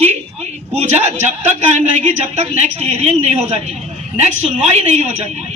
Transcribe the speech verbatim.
पूजा जब तक कायम रहेगी जब तक नेक्स्ट हियरिंग नहीं हो जाती, नेक्स्ट सुनवाई नहीं हो जाती।